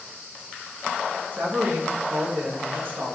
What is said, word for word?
Several colleges have shops.